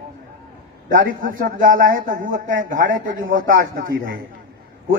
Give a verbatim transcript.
ॾाढी ख़ूबसूरत ॻाल्हि आहे त हूअ कंहिं घाड़े ते जी मोहताज न थी रहे।